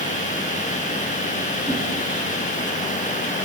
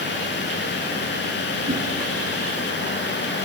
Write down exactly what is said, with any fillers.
(no speech)